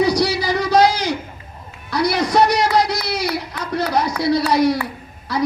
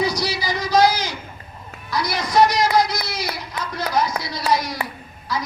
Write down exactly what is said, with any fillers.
नरूबाई आणि या सगळ्यामध्ये आपलं भाषण गाई